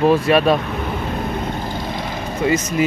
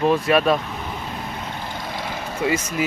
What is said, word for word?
बहुत ज़्यादा, तो इसलिए